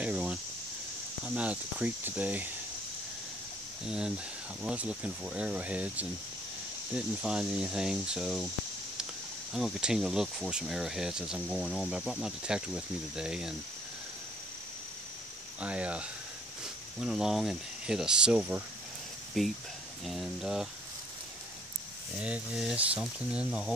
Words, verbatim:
Hey everyone, I'm out at the creek today and I was looking for arrowheads and didn't find anything, so I'm going to continue to look for some arrowheads as I'm going on. But I brought my detector with me today, and I uh, went along and hit a silver beep, and uh, it is something in the hole.